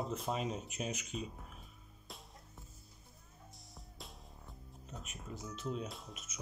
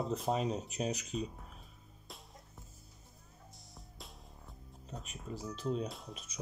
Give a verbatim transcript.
Naprawdę fajny, ciężki. Tak się prezentuje od